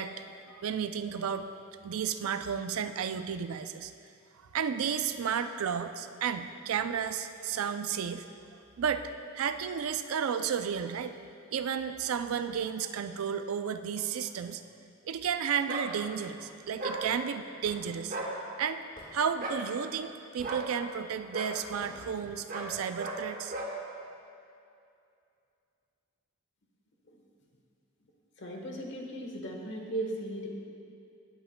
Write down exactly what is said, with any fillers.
when we think about these smart homes and IoT devices. And these smart locks and cameras sound safe, but hacking risks are also real, right? Even someone gains control over these systems, it can handle dangerous, like it can be dangerous. And how do you think people can protect their smart homes from cyber threats? Cybersecurity is definitely a ser-